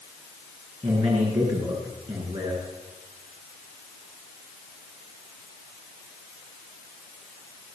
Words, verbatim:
and many did look and live.